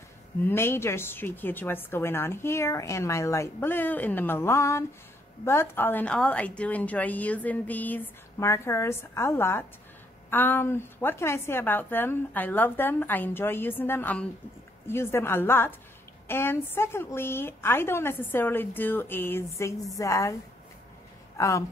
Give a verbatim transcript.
major streakage what's going on here, and my light blue in the Milan. But all in all, I do enjoy using these markers a lot. Um, what can I say about them? I love them. I enjoy using them. Um, use them a lot. And secondly, I don't necessarily do a zigzag um,